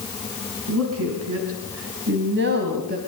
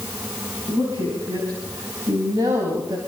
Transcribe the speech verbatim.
look at it, you know that